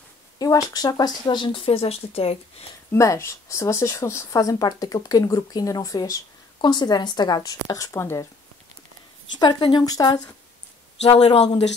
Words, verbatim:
Eu acho que já quase toda a gente fez esta tag. Mas, se vocês fazem parte daquele pequeno grupo que ainda não fez, considerem-se tagados a responder. Espero que tenham gostado. Já leram algum destes